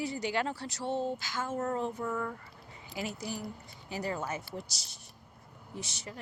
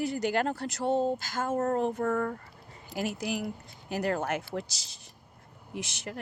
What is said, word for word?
Usually they got no control, power over anything in their life, which you should.